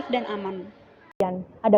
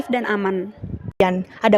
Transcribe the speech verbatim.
dan aman. Dan ada